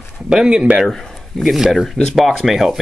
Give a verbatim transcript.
But I'm getting better. I'm getting better. This box may help me.